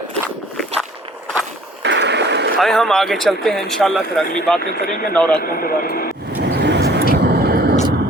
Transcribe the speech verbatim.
आए हम आगे चलते हैं, इंशाल्लाह फिर अगली बातें करेंगे नवरात्रों के बारे में।